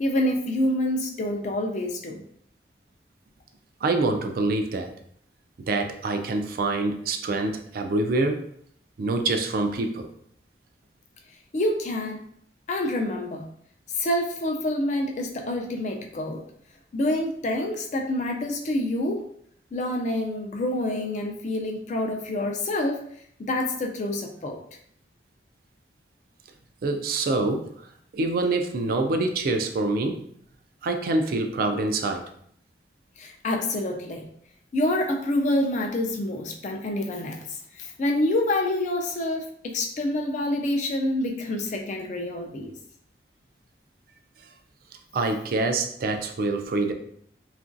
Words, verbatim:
even if humans don't always do. I want to believe that, that I can find strength everywhere, not just from people. You can. And remember, self-fulfillment is the ultimate goal. Doing things that matters to you, learning, growing and feeling proud of yourself, that's the true support. Uh, so, even if nobody cheers for me, I can feel proud inside. Absolutely. Your approval matters most than anyone else. When you value yourself, external validation becomes secondary hobbies. I guess that's real freedom.